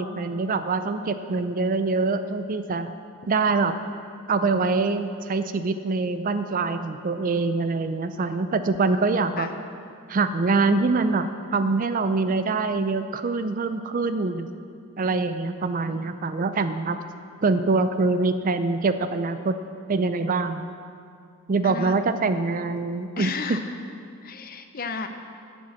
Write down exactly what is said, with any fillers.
แฟนที่แบบว่าต้องเก็บเงินเยอะๆเพื่อที่จะได้แบบเอาไปไว้ใช้ชีวิตในบั้นปลายของตัวเองอะไรอย่างเงี้ยค่ะปัจจุบันก็อยากแบบหางานที่มันแบบทำให้เรามีรายได้เยอะขึ้นเพิ่มขึ้นอะไรอย่างเงี้ยประมาณนี้ค่ะแล้วแอมครับส่วนตัวคือมีแผนเกี่ยวกับอนาคตเป็นยังไงบ้างอย่าบอกนะว่าจะแต่งงาน อย่า